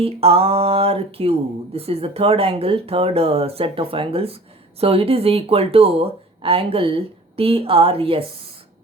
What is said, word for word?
P R Q. This is the third angle, third uh, set of angles. So it is equal to angle T R S.